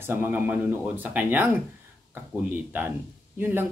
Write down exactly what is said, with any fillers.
sa mga manunood sa kanyang kakulitan. Yun lang